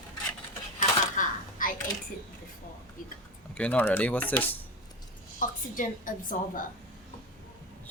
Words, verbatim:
Hahaha, I ate it before. You got it. Okay, not ready. What's this? Oxygen absorber.